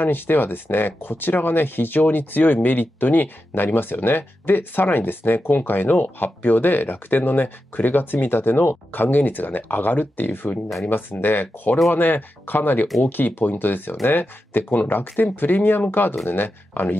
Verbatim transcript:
にしてはですね、こちらがね、非常に強いメリットになりますよね。で、さらにですね、今回の発表で楽天のね、クレカ積み立ての還元率がね、上がるっていう風になりますんで、これはね、かなり大きいポイントですよね。で、この楽天プレミアムカードでね、あの、